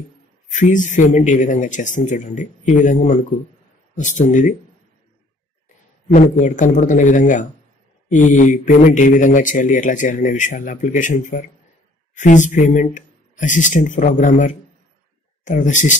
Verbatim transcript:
Fee payment ఏ విధంగా చేస్తాం చూడండి. ఈ విధంగా మనకు వస్తుంది. ఇది మనకు కనపడుతున్న విధంగా ఈ పేమెంట్ ఏ విధంగా చేయాలి, ఎట్లా చేయాలనే విషయాలు, application for fee payment, assistant programmer, తర్వాత సిస్టమ్